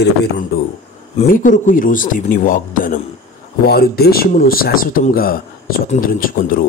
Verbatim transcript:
ఇరవై రెండు మీ కొరకు ఈరోజు దేవుని వాగ్దానం, వారు దేశమును శాశ్వతంగా స్వతంత్రించుకొందురు.